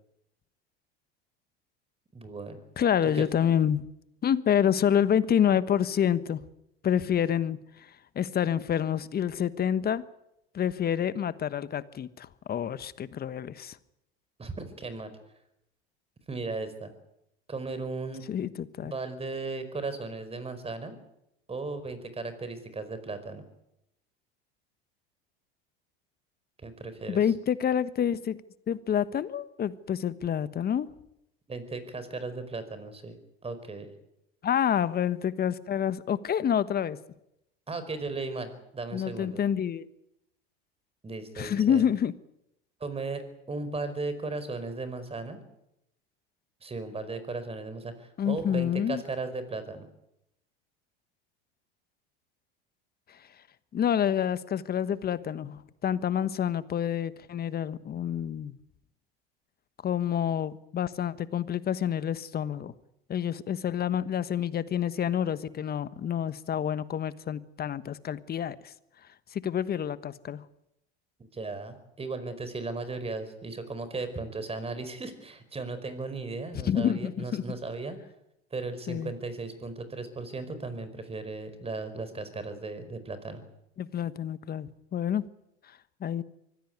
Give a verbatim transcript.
Bueno, Claro, yo entonces, también. Mm, Pero solo el veintinueve por ciento prefieren estar enfermos y el setenta por ciento prefiere matar al gatito. Oh, qué crueles. qué mal. Mira esta. Comer un Sí, total. balde de corazones de manzana o veinte características de plátano. ¿Qué prefieres? Veinte características de plátano. Eh, Pues el plátano. Veinte cáscaras de plátano, sí. Ok. Ah, veinte cáscaras. ¿O qué? No, otra vez. Ah, ok, yo leí mal. Dame un No te segundo. entendí. Listo, dice. Comer un balde de corazones de manzana. Sí, un balde de corazones de manzana. O veinte Ujú. cáscaras de plátano. No, la- las cáscaras de plátano. Tanta manzana puede generar un, como bastante complicación en el estómago. Ellos, esa es la, ma- la semilla tiene cianuro, así que no, no está bueno comer tan, tan altas cantidades. Así que prefiero la cáscara. Ya, igualmente sí, la mayoría hizo como que de pronto ese análisis. Yo no tengo ni idea, no sabía, no, no sabía, pero el Sí, cincuenta y seis punto tres por ciento también prefiere la- las cáscaras de, de plátano. de plátano, claro. Bueno, ahí.